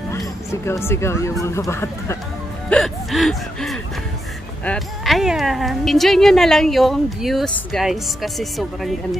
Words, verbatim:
Sigaw-sigaw yung mga bata. At ayan, enjoy nyo na lang yung views guys kasi sobrang ganda.